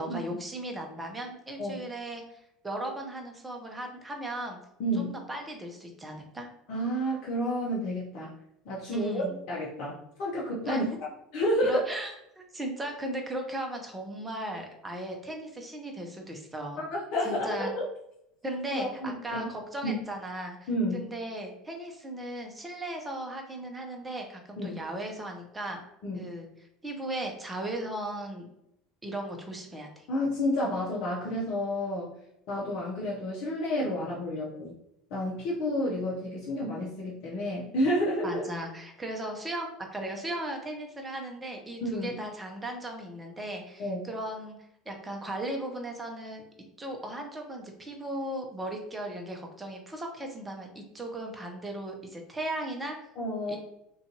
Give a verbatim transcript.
너가 음. 욕심이 난다면 어. 일주일에 여러 번 하는 수업을 한, 하면 좀 더 음. 빨리 늘 수 있지 않을까? 아, 그러면 되겠다. 나 주 오 번 음. 해야겠다. 성격 급하니까. 그러, 진짜? 근데 그렇게 하면 정말 아예 테니스 신이 될 수도 있어. 진짜. 근데 어, 아까 진짜. 음. 걱정했잖아. 음. 근데 테니스는 실내에서 하기는 하는데 가끔 또 음. 야외에서 하니까 음. 그 피부에 자외선 이런 거 조심해야 돼. 아, 진짜 맞아. 나 그래서 나도 안 그래도 실내로 알아보려고. 난 피부 이거 되게 신경 많이 쓰기 때문에. 맞아. 그래서 수영, 아까 내가 수영하고 테니스를 하는데 이 두 개 음. 다 장단점이 있는데 어. 그런 약간 관리 부분에서는 이쪽, 어, 한쪽은 이제 피부, 머릿결 이런 게 걱정이 푸석해진다면 이쪽은 반대로 이제 태양이나 어.